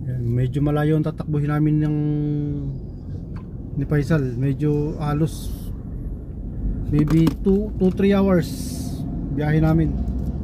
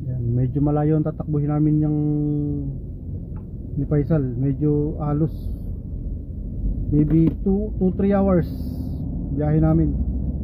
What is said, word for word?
Yan, medyo malayo ang tatakbuhin namin ng ni Faisal. Medyo halos maybe two to three hours biyahe namin.